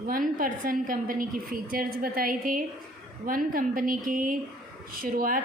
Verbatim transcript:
One person company की features बताई थी। वन कंपनी की शुरुआत